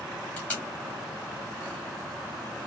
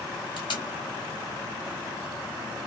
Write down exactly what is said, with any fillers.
(no speech)